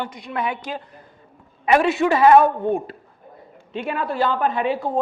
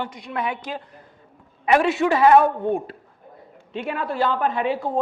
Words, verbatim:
constitution में है कि एवरी शुड हैव वोट, ठीक है ना, तो यहाँ पर हर एक को